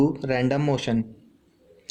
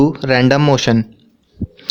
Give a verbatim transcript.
random motion.